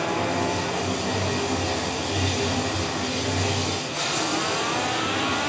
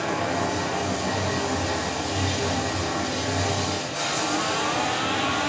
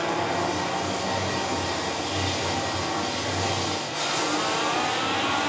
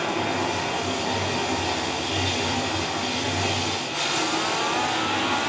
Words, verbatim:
(no speech)